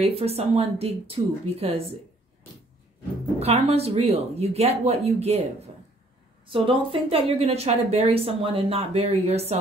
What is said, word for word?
Wait for someone dig too, because karma's real. You get what you give. So don't think that you're going to try to bury someone and not bury yourself.